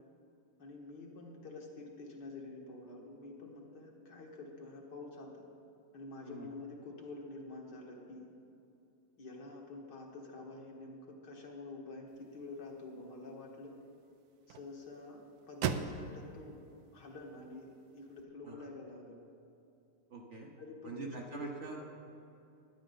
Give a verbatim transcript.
आणि मी पण त्याला स्थिरतेच्या नजरेने पाहू लागलो. मी पण म्हटलं, "काय करतो हा पाहूच आता." आणि माझ्या हं. मनामध्ये कुतूहल निर्माण झालं, की याला आपण पाहतच राहावं, हे नेमकं कशामुळे उभा आहे आणि किती वेळ राहतो उभा? मला वाटलं सहसा पंधरा वीस मिनिटात तो हलेन आणि इकडं-तिकडं हां. ओढायला लागेल. ओके. तरी पण म्हणजे तो शांत त्याच्यापेक्षा